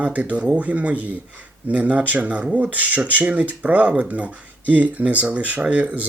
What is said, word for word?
знати дороги мої, неначе народ, що чинить праведно і не залишає